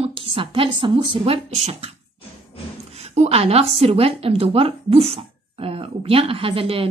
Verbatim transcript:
qui s'appelle سموه سروال الشقة. ou alors سروال مدور بوفون ou bien هذا